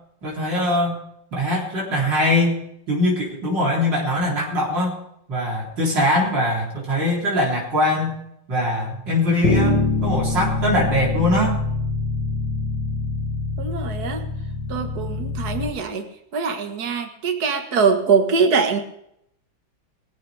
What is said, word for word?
Tôi thấy ờ, bài hát rất là hay, giống như kiểu đúng rồi như bạn nói là năng động á, và tươi sáng, và tôi thấy rất là lạc quan, và em vê á, có màu sắc rất là đẹp luôn á. Đúng rồi á, tôi cũng thấy như vậy. Với lại nha, cái ca từ của cái đoạn